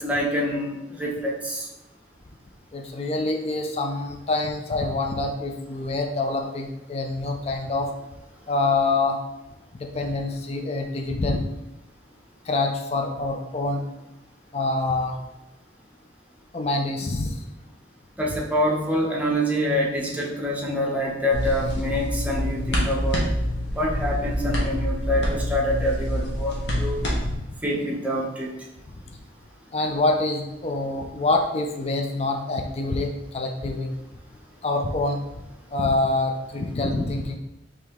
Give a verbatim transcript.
like an reflex. It really is. Sometimes I wonder if we were developing a new kind of uh, dependency, a digital crutch for our own uh, humanities. That's a powerful analogy. A digital creation or like that uh, makes and you think about what happens and when you try to start a tell your own to feel without it. And what is uh, what if we're not actively collecting our own uh, critical thinking?